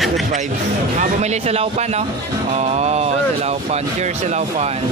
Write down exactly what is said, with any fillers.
Good vibes. Ah, bumili sa Laupan, no? Oh, sa Laupan. Cheers sa Laupan.